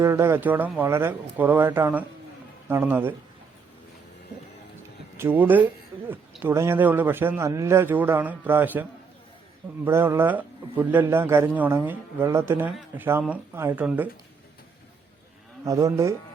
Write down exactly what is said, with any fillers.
ഇവരുടെ കച്ചവടം വളരെ കുറവായിട്ടാണ് നടന്നത്. ചൂട് തുടങ്ങിയതേ ഉള്ളൂ, പക്ഷേ നല്ല ചൂടാണ് ഇപ്രാവശ്യം. ഇവിടെയുള്ള പുല്ലെല്ലാം കരിഞ്ഞുണങ്ങി, വെള്ളത്തിന് ക്ഷാമം ആയിട്ടുണ്ട്. അതുകൊണ്ട്